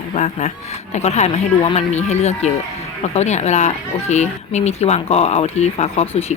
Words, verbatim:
มากนะแต่ก็ถ่ายมาให้ดูว่ามันมีให้เลือกเยอะแล้วก็เนี่ยเวลาโอเคไม่มีที่วางก็เอาที่ฝาครอบซูชิ